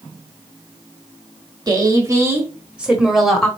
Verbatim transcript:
Davy, said Marilla